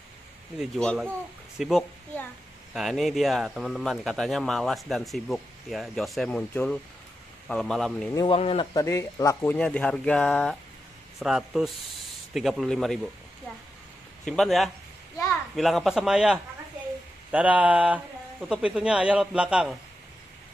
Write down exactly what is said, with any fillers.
Ini dijual lagi. Sibuk. Iya. Nah ini dia teman-teman, katanya malas dan sibuk ya. Jose muncul malam-malam nih. Ini uangnya nak tadi lakunya di harga seratus tiga puluh lima ribu. Ya. Simpan ya. Ya. Bilang apa sama ayah? Makasih. Dadah. Dadah. Tutup pintunya, ayah lewat belakang.